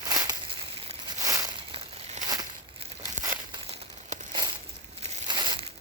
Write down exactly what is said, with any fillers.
(no speech)